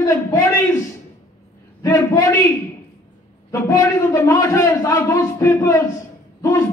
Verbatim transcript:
Their bodies, their body, the bodies of the martyrs are those peoples, those